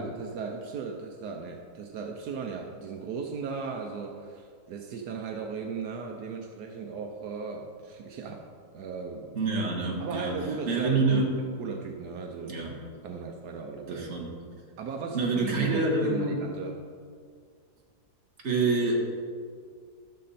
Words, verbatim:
Tesla Y, Tesla, nee, Tesla Y, ja, diesen großen da, also lässt sich dann halt auch eben ne, dementsprechend auch, äh, ja, äh, ja, ne, aber ja. Halt, ja, wenn du ein cooler Typ, ne, also ja. Kann man halt frei da auch das schon. Aber was Na, wenn du keine Variante? Äh,